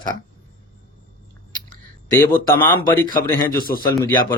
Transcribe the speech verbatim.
था। तो ये वो तमाम बड़ी खबरें हैं जो सोशल मीडिया पर